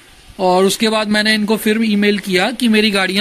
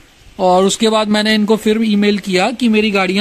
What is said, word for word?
और उसके बाद मैंने इनको फिर ईमेल किया कि मेरी गाड़ियां